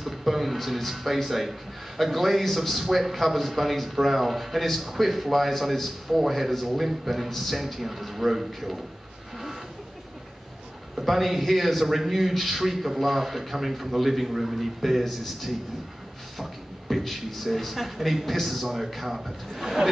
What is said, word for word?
The bones in his face ache. A glaze of sweat covers Bunny's brow, and his quiff lies on his forehead as limp and insentient as roadkill. The Bunny hears a renewed shriek of laughter coming from the living room, and he bares his teeth. Fucking bitch, he says, and he pisses on her carpet.